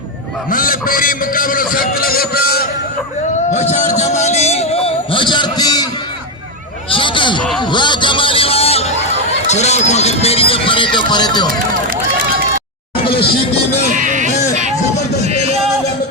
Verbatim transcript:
म्हणलं पेरी मुकाबला संपला होता. हजार जमाली हजार ती शीतल वा जमाली वा चुराव को पेरी के परे तो परे तो शीती में जबरदस्त